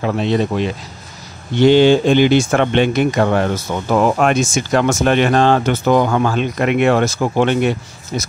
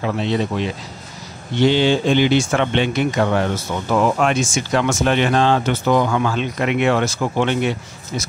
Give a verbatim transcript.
करना है। ये देखो ये ये एलईडी इस तरह ब्लिंकिंग कर रहा है दोस्तों। तो आज इस सीट का मसला जो है ना दोस्तों हम हल करेंगे और इसको खोलेंगे। इसको